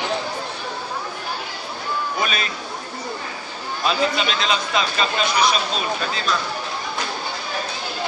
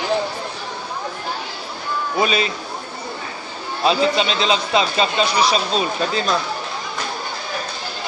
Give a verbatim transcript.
רולי, אל תצמד אליו סתם, קח קש ושרוול, קדימה.